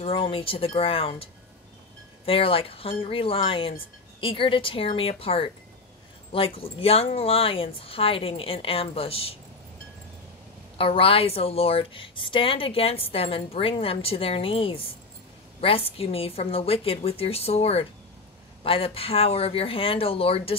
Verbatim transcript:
throw me to the ground. They are like hungry lions, eager to tear me apart, like young lions hiding in ambush. Arise, O Lord, stand against them and bring them to their knees. Rescue me from the wicked with your sword. By the power of your hand, O Lord,